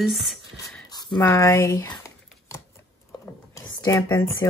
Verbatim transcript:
use my Stampin' Seal